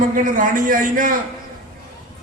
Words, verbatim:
ਮੰਗਣ ਰਾਣੀ ਆਈ ਨਾ